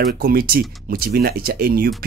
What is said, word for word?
committee mu kibiina ekya N U P.